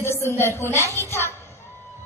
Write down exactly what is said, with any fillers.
तो सुंदर होना ही था।